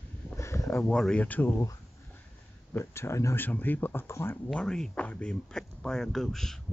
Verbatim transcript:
a worry at all. But I know some people are quite worried by being picked by a goose.